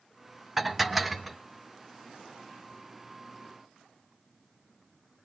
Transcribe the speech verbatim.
(no speech)